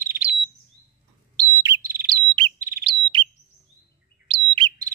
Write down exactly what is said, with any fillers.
(no speech)